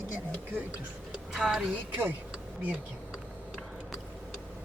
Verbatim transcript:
Gene köydür. Tarihi köy Birgi.